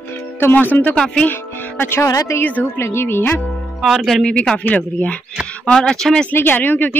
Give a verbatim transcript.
तो मौसम तो काफ़ी अच्छा हो रहा है, तेज़ धूप लगी हुई है और गर्मी भी काफ़ी लग रही है। और अच्छा मैं इसलिए कह रही हूँ क्योंकि